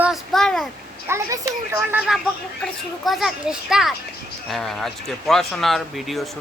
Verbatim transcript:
দশ বারো তাহলে বেশি উল্টো পাল্টা রাব্বা করে শুরু করা যাক স্টার্ট। হ্যাঁ, আজকে পড়াশোনার ভিডিও